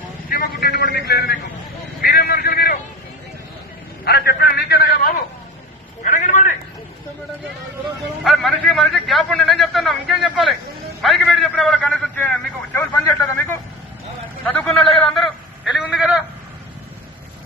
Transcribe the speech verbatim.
చీమ గుట్టట్టు కూడా మీకు లేదు. మీకు మీరేం మనుషులు మీరు? అరే చెప్పాను మీకేనా బాబు, వెనగిలిపండి. అది మనిషి మనిషి గ్యాప్ ఉండి నేను చెప్తున్నాం, ఇంకేం చెప్పాలి? మైకి పెట్టి చెప్పినా కూడా కనీసం మీకు చెవులు పని చేయట్లేదా? మీకు చదువుకున్నట్లే కదా, అందరూ తెలివి ఉంది కదా.